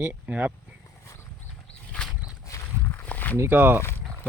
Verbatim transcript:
นี่นะครับอันนี้ก็